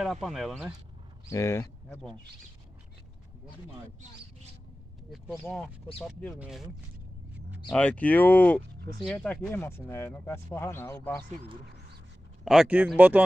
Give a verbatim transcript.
Era a panela, né? É. É bom. Bom demais. E ficou bom, ficou top de linha, viu? Aqui o... Esse jeito aqui, irmão, assim, né? Não quer se forrar não, o barro segura. Aqui botou uma...